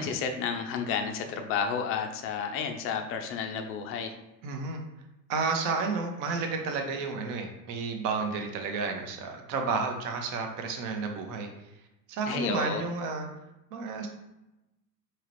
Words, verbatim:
Se-set ng hangganan sa trabaho at sa ayan, sa personal na buhay? Mhm. Ah, sa'kin 'no, mahalaga talaga yung ano, eh, may boundary talaga ano, sa trabaho tsaka sa personal na buhay. Sa'kin Ay, naman oo. yung, ah, mga